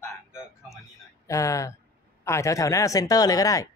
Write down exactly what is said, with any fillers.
ต่างก็เข้ามานี่หน่อยอ่าอ่าแถวแถวหน้าเซ็นเตอร์เลยก็ได้